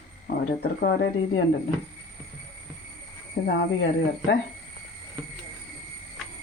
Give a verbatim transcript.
ഓരോരുത്തർക്കും ഓരോ രീതി ഉണ്ടല്ലോ. ഇത് ആവി കയറി വരട്ടെ.